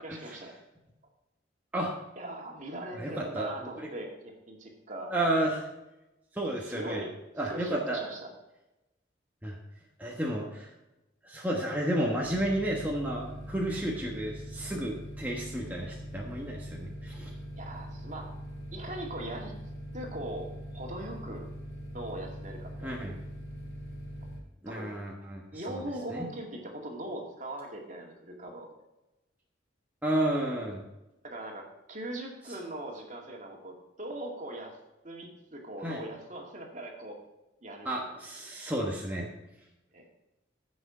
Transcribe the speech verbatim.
あ、いや、見られあ、よかってた。あのフリで一品チェッカああ、そうですよね。すごい、あ、すごいよかった。承知しました。うん。え、でも、そうです。あれでも真面目にね、そんなフル集中ですぐ提出みたいな人ってあんまいないですよね。いやー、まあ、いかにこうやりつつ、こう、程よく脳を休めるかみたいな。はいはい。うー多分、ん、イオンそうですね。語系って言って本当脳を使わなきゃいけないので、フル稼働って。うーん。だからなんか、きゅうじゅっぷんの時間制なのをこう、どうこう休みつつ、こう、脳をはい。休ませながらこう、やるかみあ、たいな。そうですね。え